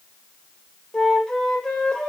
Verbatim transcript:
(no speech)